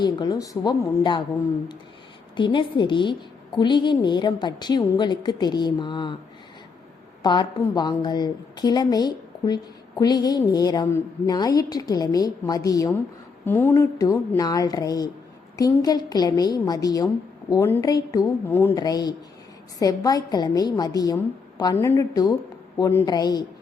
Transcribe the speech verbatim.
காரியங்களும் சுபம் உண்டாகும். தினசரி குளிகை நேரம் பற்றி உங்களுக்கு தெரியுமா? பார்ப்போம் வாங்கள். கிழமை குள் குளிகை நேரம் ஞாயிற்றுக்கிழமை மதியம் மூணு டு நாலரை, திங்கட்கிழமை மதியம் ஒன்றை டு மூன்றை, செவ்வாய்க்கிழமை மதியம் பன்னெண்டு டு ஒன்றை,